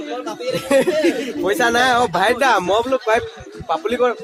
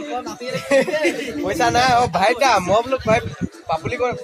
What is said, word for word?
পইচা নাই ভাইটা মই বোলো ভাই পাপুলি